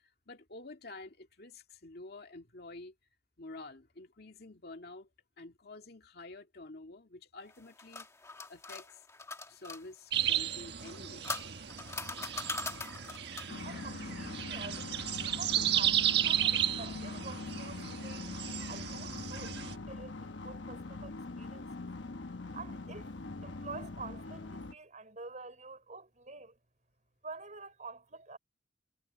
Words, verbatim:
But over time, it risks lower employee morale, increasing burnout, and causing higher turnover, which ultimately affects service quality anyway. Yes, it also happens unexpected workplace today are used to deliver good customer experiences. And if employees constantly feel undervalued or blamed whenever a conflict